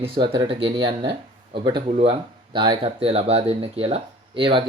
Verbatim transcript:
මිනිස්සු අතරට ගෙනියන්න ඔබට පුළුවන් දායකත්වය ලබා දෙන්න කියලා. ඒ වගේ